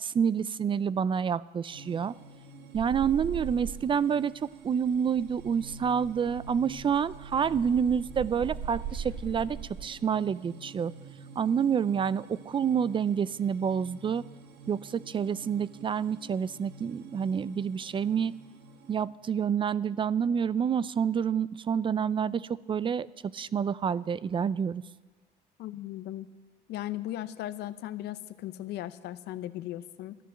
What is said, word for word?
sinirli sinirli bana yaklaşıyor. Yani anlamıyorum. Eskiden böyle çok uyumluydu, uysaldı ama şu an her günümüzde böyle farklı şekillerde çatışmayla geçiyor. Anlamıyorum yani okul mu dengesini bozdu yoksa çevresindekiler mi, çevresindeki hani biri bir şey mi yaptı, yönlendirdi anlamıyorum ama son durum son dönemlerde çok böyle çatışmalı halde ilerliyoruz. Anladım. Yani bu yaşlar zaten biraz sıkıntılı yaşlar, sen de biliyorsun.